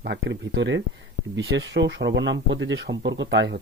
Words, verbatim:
বাক্যের ভিতরে বিশেষ্য ও সর্বনাম পদে যে সম্পর্ক তাই হচ্ছে